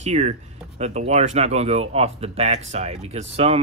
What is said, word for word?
here that the water's not going to go off the backside, because some